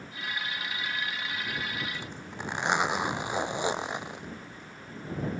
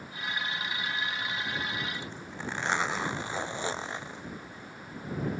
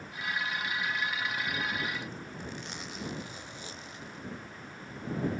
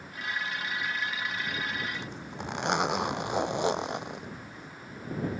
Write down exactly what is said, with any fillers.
(no speech)